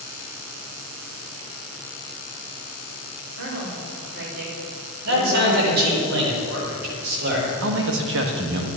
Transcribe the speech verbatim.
That sounds like a cheap plan for emergency slur. I'll make a suggestion, young